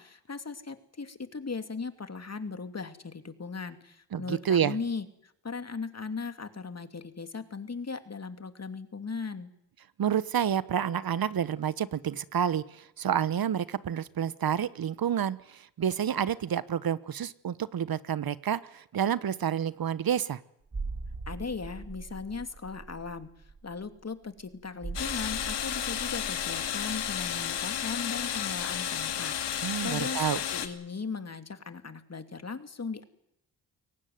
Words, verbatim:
Rasa skeptis itu biasanya perlahan berubah jadi dukungan. Oh Menurut gitu kamu ya? nih, peran anak-anak atau remaja di desa penting nggak dalam program lingkungan? Menurut saya peran anak-anak dan remaja penting sekali. Soalnya mereka penerus pelestari lingkungan. Biasanya ada tidak program khusus untuk melibatkan mereka dalam pelestarian lingkungan di desa? Ada ya, misalnya sekolah alam, lalu klub pecinta lingkungan, atau bisa juga kegiatan penanaman pohon dan pengelolaan sampah. Hmm, baru Program tahu. seperti ini mengajak anak-anak belajar langsung di